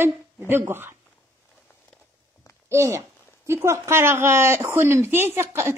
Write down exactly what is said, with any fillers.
ذوق وخا إيه تيكو قرغ خنمتي